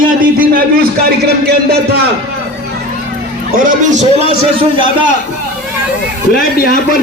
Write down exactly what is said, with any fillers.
अतिथि मैं भी उस कार्यक्रम के अंदर था और अभी सोलह सौ से ज्यादा फ्लैट यहाँ पर